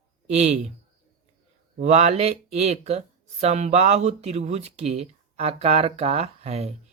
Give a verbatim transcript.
ए वाले एक समबाहु त्रिभुज के आकार का है।